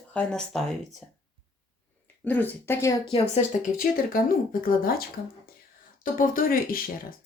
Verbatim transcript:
хай настаються. Друзі, так як я все ж таки вчителька, ну, викладачка, то повторюю іще раз.